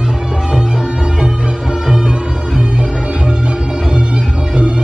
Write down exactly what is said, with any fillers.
(no speech)